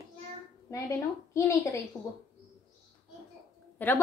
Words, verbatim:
नहीं बहनों की नहीं करे फुगो रबर